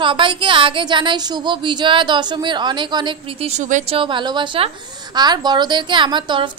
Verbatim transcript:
সবাইকে আগে জানাই শুভ বিজয়া দশমীর অনেক অনেক প্রীতি শুভেচ্ছা ও ভালোবাসা। আর বড়দেরকে আমার তরফ